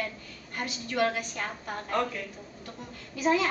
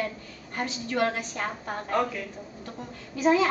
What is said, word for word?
dan harus dijual ke siapa kan okay. gitu. Untuk misalnya